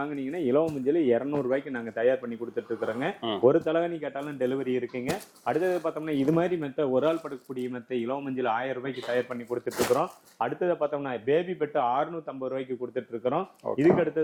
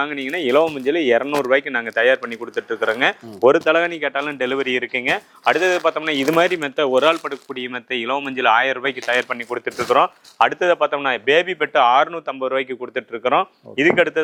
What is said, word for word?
வாங்கினீங்கன்னா இலவ மஞ்சள் இருநூறு ரூபாய்க்கு நாங்க தயார் பண்ணி கொடுத்துட்டு இருக்கிறோங்க. ஒரு தலகாணி கேட்டாலும் டெலிவரி இருக்குங்க. அடுத்தது பார்த்தோம்னா இது மாதிரி மெத்த ஒரு ஆள் படுக்கக்கூடிய மெத்த இலவ மஞ்சள் ஆயிரம் ரூபாய்க்கு தயார் பண்ணி கொடுத்துட்டு இருக்கிறோம். அடுத்தது பார்த்தோம்னா பேபி பெட்டு அறுநூத்தி ஐம்பது ரூபாய்க்கு கொடுத்துட்டு இருக்கிறோம். இதுக்கு அடுத்தது